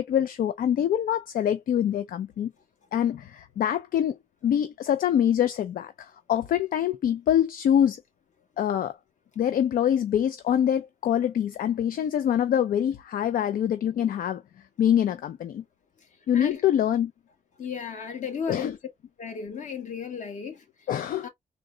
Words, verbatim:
it will show, and they will not select you in their company. And that can be such a major setback. Oftentimes people choose uh, their employees based on their qualities, and patience is one of the very high value that you can have being in a company. You I'll, need to learn. yeah, I'll tell you an incident where, you know, in real life,